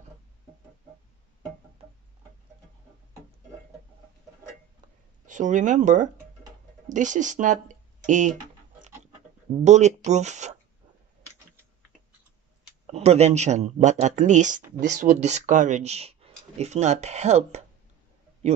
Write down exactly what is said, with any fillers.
So remember, this is not a bulletproof prevention, but at least this would discourage, if not help,